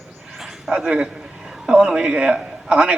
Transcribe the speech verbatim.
ಅದು ಅವನು ಈಗ ಆನೆ